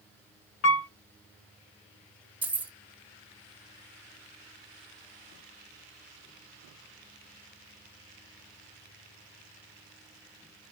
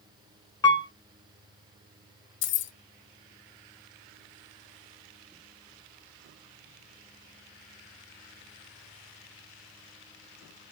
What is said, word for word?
(no speech)